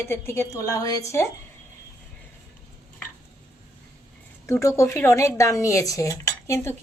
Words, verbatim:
এর থেকে তোলা হয়েছে। দুটো কপির অনেক দাম নিয়েছে, কিন্তু